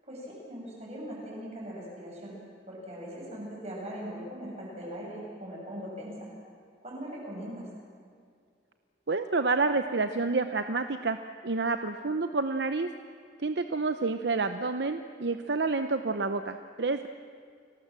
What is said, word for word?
Pues sí, me gustaría una técnica de respiración, porque a veces antes de hablar en grupo me falta el aire o me pongo tensa. ¿Cuál me recomiendas? Puedes probar la respiración diafragmática. Inhala profundo por la nariz, siente cómo se infla el abdomen y exhala lento por la boca. Tres